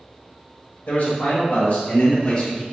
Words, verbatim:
There was a final buzz, and then the place was